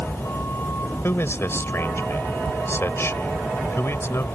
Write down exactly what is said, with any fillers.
"Who is this strange man," said she, "who eats no